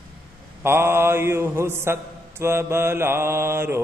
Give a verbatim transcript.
आयुः सत्त्वबलारो